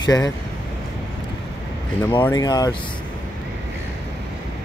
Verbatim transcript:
शहर in the morning hours